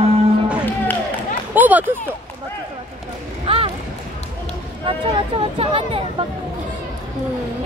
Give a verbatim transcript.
어 맞췄어. 맞췄어 맞췄어. 아 맞춰 맞춰 맞춰 안돼 막. 음.